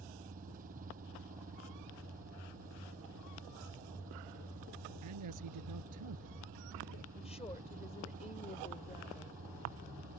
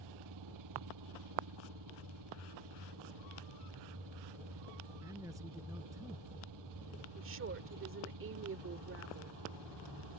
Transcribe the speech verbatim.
Daniel said he did not tell. It's short. It is an amiable gravel.